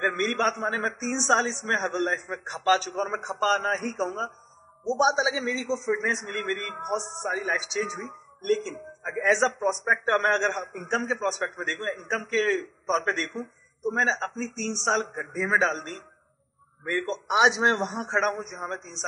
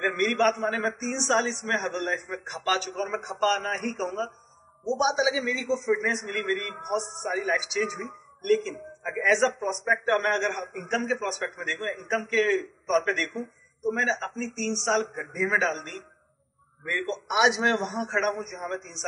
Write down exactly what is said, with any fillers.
अगर मेरी बात माने, मैं तीन साल इसमें हर्बल लाइफ में खपा चुका और मैं खपाना ही कहूंगा। वो बात अलग है, मेरी को फिटनेस मिली, मेरी बहुत सारी लाइफ चेंज हुई, लेकिन अगर एज अ प्रोस्पेक्ट मैं अगर इनकम के प्रोस्पेक्ट में देखूं, इनकम के तौर पे देखूं, तो मैंने अपनी तीन साल गड्ढे में डाल दी। मेरे को आज मैं वहां खड़ा हूं जहां मैं तीन साल